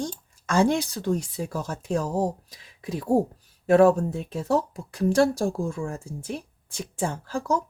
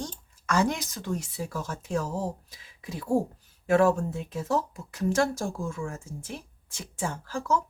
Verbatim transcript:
아닐 수도 있을 것 같아요. 그리고 여러분들께서 뭐 금전적으로라든지 직장, 학업,